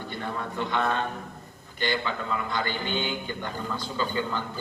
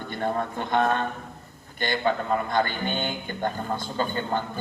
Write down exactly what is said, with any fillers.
Puji nama Tuhan. Oke, pada malam hari ini kita akan masuk ke firman Tuhan.